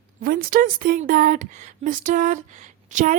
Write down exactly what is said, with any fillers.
Winston thinks that Mister Cherry